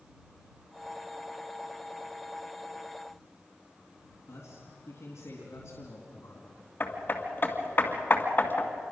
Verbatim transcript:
Thus, we can say the ducks were multiplying.